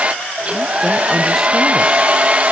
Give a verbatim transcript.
I don't understand it.